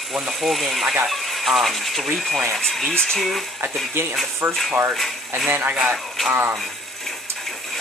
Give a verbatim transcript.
won the whole game. I got um, three plants. These two at the beginning of the first part, and then I got um,